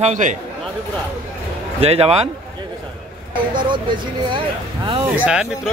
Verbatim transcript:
से जय जवान। उनका रोज बेची नहीं है मित्रों।